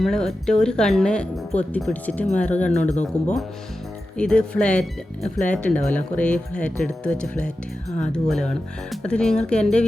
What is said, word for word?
നമ്മൾ ഒറ്റ ഒരു കണ്ണ് പൊത്തി പിടിച്ചിട്ട് വേറെ കണ്ണുകൊണ്ട് നോക്കുമ്പോൾ ഇത് ഫ്ലാറ്റ് ഫ്ലാറ്റ് ഉണ്ടാവുമല്ലോ, കുറേ ഫ്ലാറ്റ് എടുത്ത് വെച്ച ഫ്ലാറ്റ്, ആ അതുപോലെ വേണം. അത് നിങ്ങൾക്ക് എൻ്റെ